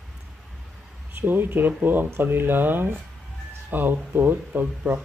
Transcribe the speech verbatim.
So ito na po ang kanilang output pag